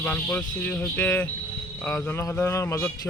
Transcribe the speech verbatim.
বান পৰিস্থিতি সৈতে জনসাধাৰণৰ মাজত